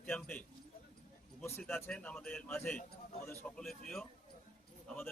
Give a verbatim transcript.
ক্যাম্পে উপস্থিত আছেন আমাদের মাঝে আমাদের সকলের প্রিয় আমাদের